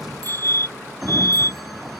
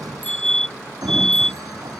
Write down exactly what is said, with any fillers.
(no speech)